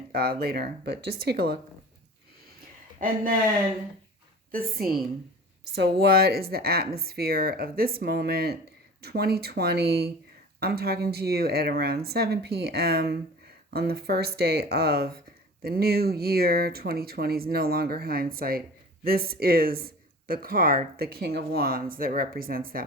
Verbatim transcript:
uh, later, but just take a look. And then the scene. So what is the atmosphere of this moment? twenty twenty. I'm talking to you at around seven p m on the first day of the new year. twenty twenty is no longer hindsight. This is the card, the King of Wands, that represents that